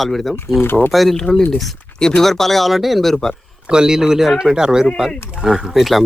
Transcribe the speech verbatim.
పాలు పెడతాం ఓ పది లీటర్లు నీళ్ళు ఇస్తాం. ఇక ఫీవర్ పాలు కావాలంటే ఎనభై రూపాయలు, కొన్ని నీళ్ళు కలిపి అరవై రూపాయలు ఇట్లా.